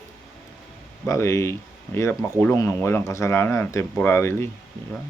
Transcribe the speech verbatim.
Bagay, mahirap makulong ng walang kasalanan temporarily, di ba?